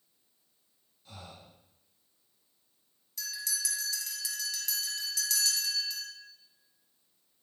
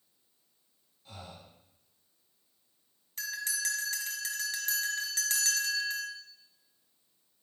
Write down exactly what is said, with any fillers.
(no speech)